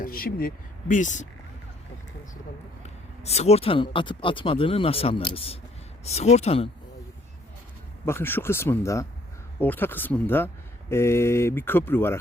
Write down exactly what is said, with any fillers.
Şimdi biz sigortanın atıp atmadığını nasıl anlarız? Sigortanın bakın şu kısmında, orta kısmında ee, bir köprü var.